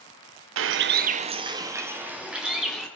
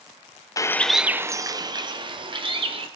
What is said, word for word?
(no speech)